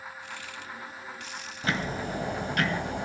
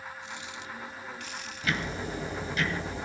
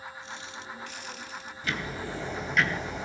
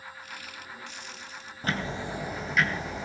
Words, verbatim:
(no speech)